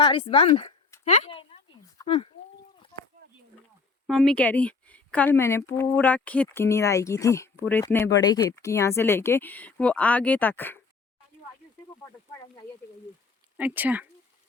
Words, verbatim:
बारिश बंद है। मम्मी कह रही कल मैंने पूरा खेत की निराई की थी, पूरे इतने बड़े खेत की, यहाँ से लेके वो आगे तक। अच्छा